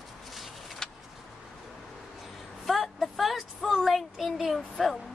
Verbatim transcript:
The first full-length Indian film